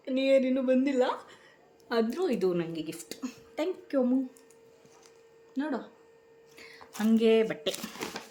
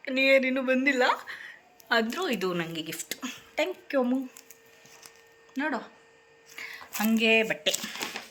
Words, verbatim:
New year ಇನ್ನೂ ಬಂದಿಲ್ಲ, ಆದರೂ ಇದು ನನಗೆ ಗಿಫ್ಟ್. ಥ್ಯಾಂಕ್ ಯು ಅಮ್ಮು. ನೋಡು ಹಾಗೆ ಬಟ್ಟೆ